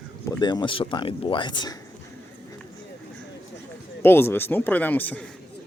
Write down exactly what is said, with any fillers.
Подивимось, що там відбувається. Повз весну пройдемося.